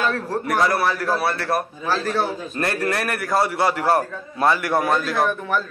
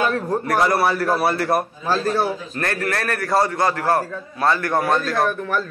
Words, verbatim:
अभी बहुत निकालो, माल दिखाओ, माल दिखाओ, माल दिखाओ। नहीं नहीं नहीं दिखाओ दिखाओ दिखाओ माल दिखाओ, माल दिखाओ।